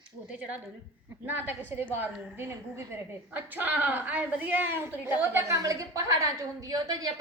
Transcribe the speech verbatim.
ਉਹਤੇ ਚੜਾ ਦੇ ਨਾ ਤਾਂ ਕਿਸੇ ਦੇ ਬਾਰ ਮੂਰਦੀ ਨੰਗੂਗੀ ਫਿਰ ਇਹ ਅੱਛਾ ਐ ਵਧੀਆ ਐ ਉਤਰੀ ਟੱਪ ਉਹ ਤਾਂ ਕਮਲ ਕੇ ਪਹਾੜਾਂ ਚ ਹੁੰਦੀ ਆ ਉਹ ਤਾਂ ਜੇ